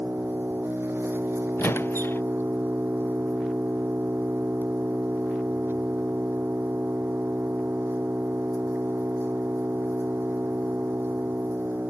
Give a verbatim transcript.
(no speech)